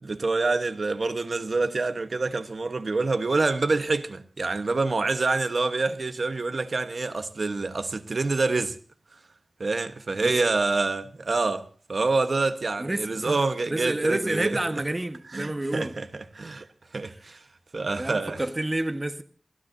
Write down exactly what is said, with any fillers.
بتوع يعني ال- برضه الناس دولت يعني وكده، كان في مره بيقولها بيقولها من باب الحكمه، يعني من باب الموعظه، يعني اللي هو بيحكي للشباب يقول لك يعني ايه، اصل ال... اصل الترند ده رزق، فاهم؟ فهي اه فهو دولت يعني رزق رزقهم صح، جاي, رزق جاي رزق الهند على المجانين زي ما بيقولوا. ف... يا عم فكرتني ليه بالناس